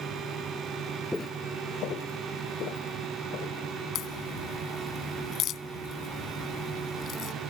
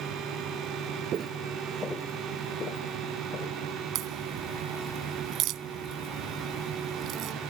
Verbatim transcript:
(no speech)